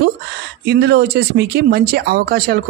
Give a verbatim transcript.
ఇందులో వచ్చేసి మీకు మంచి అవకాశాలు